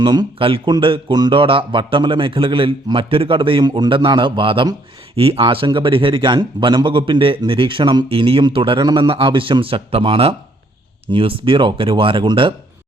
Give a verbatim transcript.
ും കൽക്കുണ്ട്, കുണ്ടോട, വട്ടമല മേഖലകളിൽ മറ്റൊരു കടുവയും ഉണ്ടെന്നാണ് വാദം. ഈ ആശങ്ക പരിഹരിക്കാൻ വനം വകുപ്പിന്റെ നിരീക്ഷണം ഇനിയും തുടരണമെന്ന ആവശ്യം ശക്തമാണ്. News bureau, Karuvarakundu.